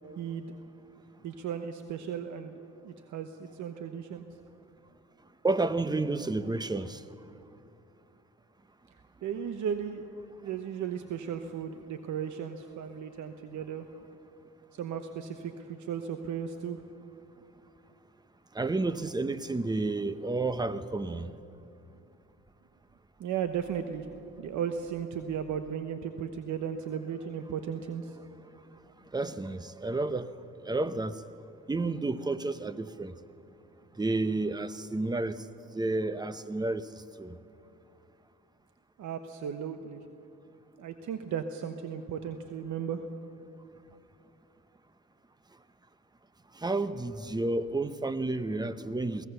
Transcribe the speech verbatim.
Eid. Each one is special and it has its own traditions. What happened during those celebrations? They usually there's usually special food, decorations, family time together. Some have specific rituals or prayers too. Have you noticed anything they all have in common? Yeah, definitely. They all seem to be about bringing people together and celebrating important things. That's nice. I love that. I love that. Even though cultures are different, they are similarities. There are similarities too. Absolutely. I think that's something important to remember. How did your own family react when you